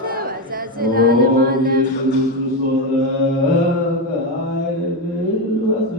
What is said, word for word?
ዘላለማለም